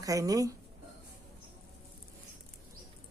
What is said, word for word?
খাইনি